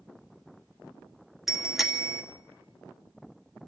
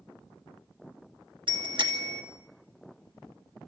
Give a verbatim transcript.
(no speech)